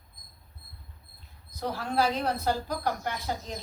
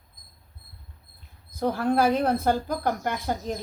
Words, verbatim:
So ಹಾಗಾಗಿ ಒಂದು ಸ್ವಲ್ಪ ಕಂಪ್ಯಾಷನ್ ಇರಲಿ.